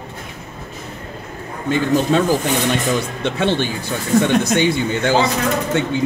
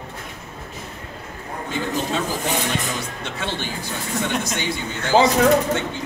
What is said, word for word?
maybe the most memorable thing of the night, though, is the penalty you took instead of the saves you made. That was, I think we